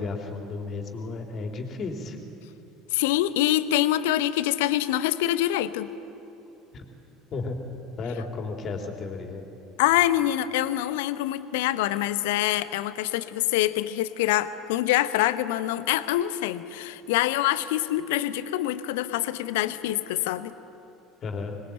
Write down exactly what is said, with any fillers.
A fundo mesmo é difícil. Sim, e tem uma teoria que diz que a gente não respira direito. Sério? Como que é essa teoria? Ai, menina, eu não lembro muito bem agora, mas é, é uma questão de que você tem que respirar com o diafragma, não, é, eu não sei. E aí eu acho que isso me prejudica muito quando eu faço atividade física, sabe? Aham.